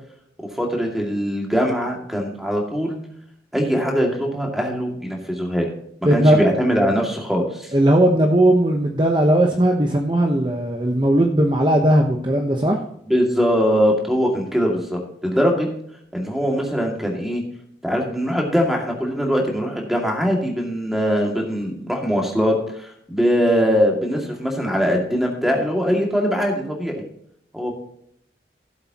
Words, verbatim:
وفترة الجامعة كان على طول أي حاجة يطلبها أهله ينفذوها له، ما ابن كانش أب... بيعتمد على نفسه خالص. اللي هو ابن ابوه وامه المدلع، اللي هو اسمها بيسموها ال- المولود بمعلقه ذهب والكلام ده، صح؟ بالظبط، هو كان كده بالظبط، لدرجة إن هو مثلا كان إيه، أنت عارف بنروح الجامعة، إحنا كلنا دلوقتي بنروح الجامعة عادي، بن بنروح مواصلات، ب... بنصرف مثلا على قدنا بتاع اللي هو أي طالب عادي طبيعي. هو